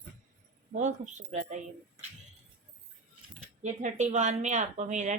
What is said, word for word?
बहुत खूबसूरत है ये ये थर्टी वन में आपको मिल रहा है।